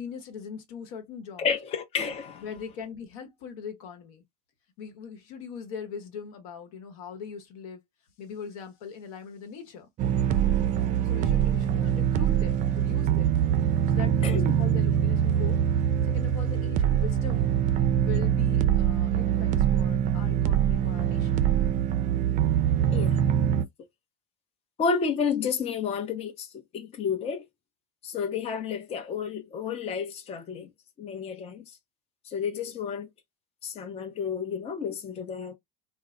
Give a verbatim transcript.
senior citizens to certain jobs where they can be helpful to the economy. We, we should use their wisdom about, you know, how they used to live, maybe for example in alignment with the nature. So we should, we should recruit them, we should use them. So that first of all their loneliness will go. Second of all, the ancient wisdom will be uh, utilized for our economy, for our nation. Yeah. Poor people just may want to be ex- included, so they have lived their whole whole life struggling many a times. So they just want someone to, you know, listen to them,